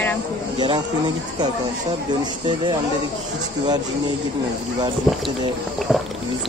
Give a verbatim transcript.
Gerenkuyu'na gittik arkadaşlar. Dönüşte de hani dedik hiç güvercinliğe girmiyoruz. Güvercinlikte de yüz